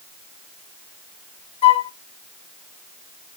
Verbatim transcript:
(no speech)